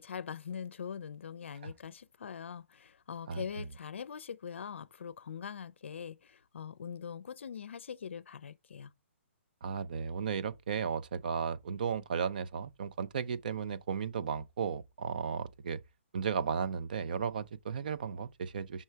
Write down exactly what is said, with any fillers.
잘 맞는 좋은 운동이 아닐까 싶어요. 어 아 계획 네. 잘 해 보시고요. 앞으로 건강하게 어 운동 꾸준히 하시기를 바랄게요. 아 네. 오늘 이렇게 어 제가 운동 관련해서 좀 권태기 때문에 고민도 많고 어 되게 문제가 많았는데 여러 가지 또 해결 방법 제시해 주시